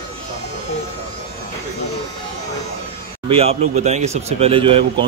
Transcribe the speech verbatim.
भाई आप लोग बताएं कि सबसे पहले जो है वो कौन